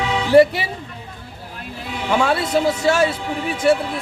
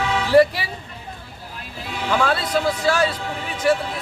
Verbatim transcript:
लेकिन हमारी समस्या इस पूर्वी क्षेत्र की